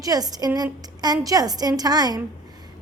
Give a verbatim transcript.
just in and just in time.